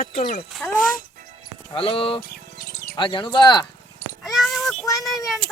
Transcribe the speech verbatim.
હાલો હાલો હા જાણુબા અલે અમે કોઈ નહીં